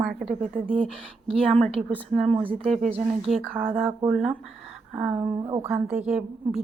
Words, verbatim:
মার্কেটের ভেতর দিয়ে গিয়ে আমরা টিপু সুলতান মসজিদের পেছনে গিয়ে খাওয়া দাওয়া করলাম। ওখান থেকে